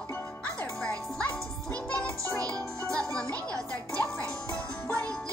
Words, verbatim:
Other birds like to sleep in a tree, but flamingos are different. Wouldn't you